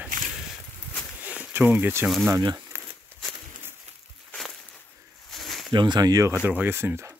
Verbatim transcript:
좋은 개체 만나면 영상 이어가도록 하겠습니다.